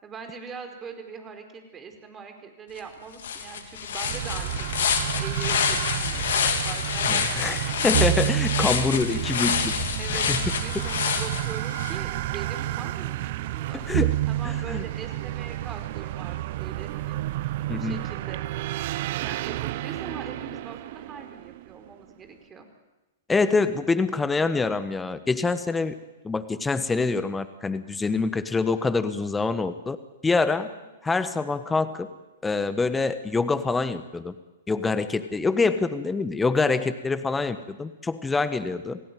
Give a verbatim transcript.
E, bence biraz böyle bir hareket ve esneme hareketleri yapmalısın yani çünkü bende de artık eğilebilirim hani biraz farkına varmadan. Kambur böyle iki büklüm. Evet, bir sonra bakıyorum ki belim tam hemen böyle esnemeye kalkıyorum artık böyle Hı bu hı. şekilde. Yani yapabiliriz ama hepimiz aslında her gün yapıyor olmamız gerekiyor. Evet evet bu benim kanayan yaram ya. Geçen sene bak geçen sene diyorum artık hani düzenimi kaçıralı o kadar uzun zaman oldu. Bir ara her sabah kalkıp e, böyle yoga falan yapıyordum. Yoga hareketleri. Yoga yapıyordum demeyeyim de yoga hareketleri falan yapıyordum. Çok güzel geliyordu.